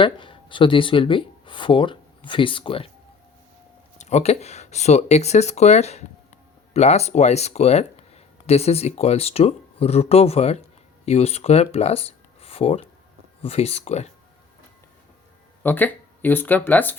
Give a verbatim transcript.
So this will be four v square. Okay, so x square plus y square, this is equals to root over u square plus four v square. Okay, u square plus